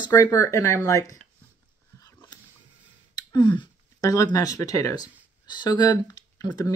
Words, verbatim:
scraper and I'm like, mm, I love mashed potatoes. So good with the meat.